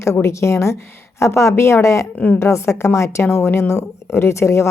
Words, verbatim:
ഒക്കെ കുടിക്കുകയാണ്. അപ്പോൾ അബി അവിടെ ഡ്രസ്സൊക്കെ മാറ്റിയാണ് ഓനൊന്ന് ഒരു ചെറിയ